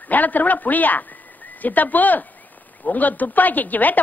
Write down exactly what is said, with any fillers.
மேல திருவிழா புளியா? சித்தப்பு, உங்க துப்பாக்கிக்கு வேட்ட